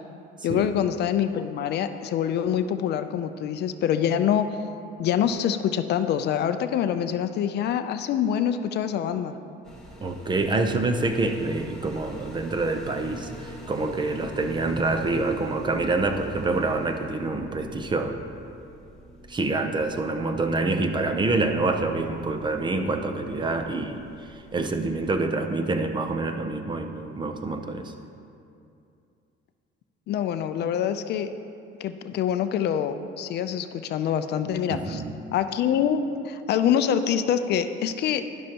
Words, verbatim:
Yo creo que cuando estaba en mi primaria se volvió muy popular, como tú dices, pero ya no, ya no se escucha tanto. O sea, ahorita que me lo mencionaste dije, ah, hace un buen no escuchaba esa banda. Ok, ah, yo pensé que eh, como dentro del país, como que los tenían re arriba, como Camiranda, por ejemplo, es una banda que tiene un prestigio gigante hace un montón de años y para mí Belanova es lo mismo, porque para mí en cuanto a calidad y el sentimiento que transmiten es más o menos lo mismo y me, me gusta un montón eso. No, bueno, la verdad es que qué qué bueno que lo sigas escuchando bastante. Mira, aquí algunos artistas que es que